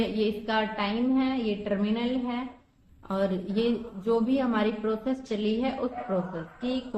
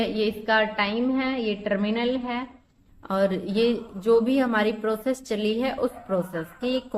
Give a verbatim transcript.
ये इसका टाइम है, ये टर्मिनल है और ये जो भी हमारी प्रोसेस चली है उस प्रोसेस की